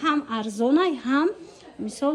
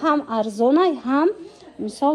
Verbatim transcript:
هم ارزانه هم مثال